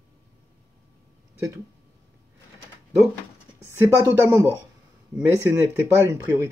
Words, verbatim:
C'est tout. Donc, c'est pas totalement mort, mais ce n'était pas une priorité.